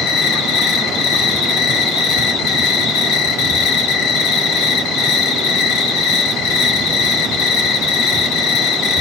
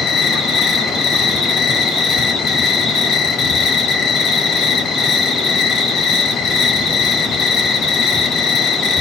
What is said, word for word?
(no speech)